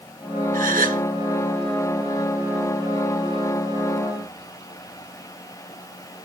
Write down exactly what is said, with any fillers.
(no speech)